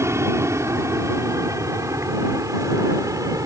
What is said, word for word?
(no speech)